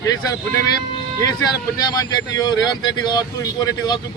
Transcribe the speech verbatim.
కేసీఆర్ పుణ్యమే కేసీఆర్ పుణ్యం అని చెప్పి రేవంత్ రెడ్డి కావచ్చు ఇంకో రెడ్డి కావచ్చు